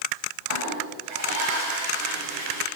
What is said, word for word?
(no speech)